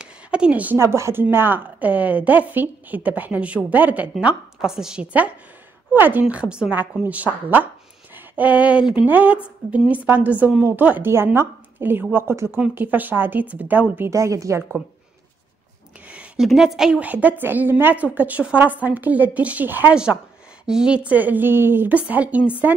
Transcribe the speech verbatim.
غادي نعجنها بواحد الماء دافي حيت دابا حنا الجو بارد عندنا فصل الشتاء، وغادي نخبزو معكم ان شاء الله. آه البنات بالنسبه ندوزو الموضوع ديالنا اللي هو قلت لكم كيفاش غادي تبداو البدايه ديالكم. البنات اي وحده تعلمات وكتشوف راسها يمكن لا دير شي حاجه اللي ت... اللي يلبسها الانسان